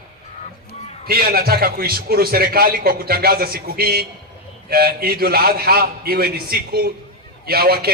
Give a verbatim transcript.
Pia nataka kuishukuru serikali kwa kutangaza siku hii uh, Eid ul Adha iwe ni siku ya wake